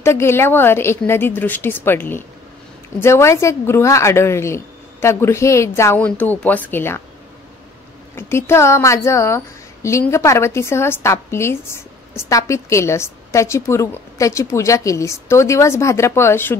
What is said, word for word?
तर गेल्यावर एक नदी दृष्टीस पडली. जवळच एक गृहा आढळली. त्या गृहेत जाऊन तू उपवास केला. तिथं माझं लिंग पार्वतीसह स्थापलीस स्थापित केलंस. त्याची पूर्व त्याची पूजा केलीस. तो दिवस भाद्रपद शुद्ध